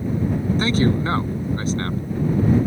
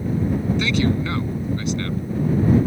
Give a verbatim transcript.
Thank you, no, I snapped.